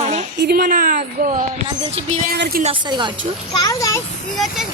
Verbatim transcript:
ఇది మన నాకు తెలిసి బీవై నగర్ కింద వస్తుంది కావచ్చు.